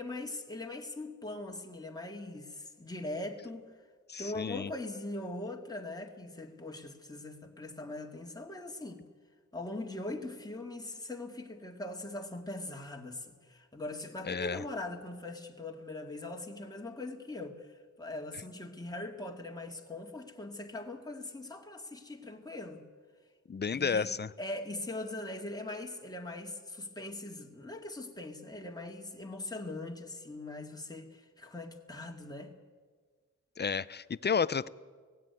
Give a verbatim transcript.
é mais, ele é mais simplão, assim, ele é mais direto. Tem alguma Sim. coisinha ou outra, né? Que você, poxa, você precisa prestar mais atenção, mas assim, ao longo de oito filmes, você não fica com aquela sensação pesada, assim. Agora, se até minha É. namorada, quando foi assistir pela primeira vez, ela sentiu a mesma coisa que eu. Ela sentiu que Harry Potter é mais comfort quando você quer alguma coisa assim, só pra assistir tranquilo. Bem E, dessa. é, e Senhor dos Anéis, ele é mais, ele é mais suspense, não é que é suspense, né? Ele é mais emocionante, assim, mais você fica conectado, né? É. E tem outra.